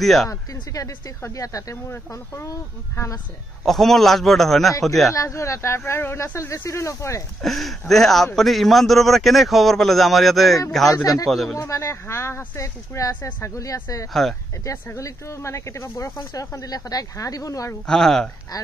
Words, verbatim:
দিয়া তিনচুকিয়া ডিস্ট্ৰিক্ট হদিয়া তাতে মোৰ এখন সৰু ফাৰ্ম আছে অসমৰ লাষ্ট বৰ্ডাৰ হয় না হদিয়া লাষ্ট বৰ্ডাৰ তাৰ পৰা অৰুণাচল বেছি দূৰ নপৰে দে আপুনি ইমান দূৰৰ পৰা কেনে খবৰ পালে যে আমাৰ ইয়াতে ঘাৰ বিধান পোৱা যায় বুলি মানে হাঁহ আছে কুকুৰা আছে ছাগলী আছে এতিয়া ছাগলীটো মানে কেতিয়াবা বৰষুণ চৰষুণ দিলে সদায় ঘাঁহ দিব নোৱাৰো